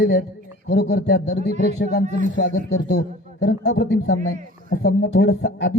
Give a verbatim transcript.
खरोखर त्या दर्दी प्रेक्षकांचं मी स्वागत करतो, कारण अप्रतिम सामना आहे. सामना थोडासा आधी